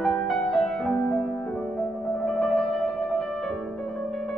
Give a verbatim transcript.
(no speech)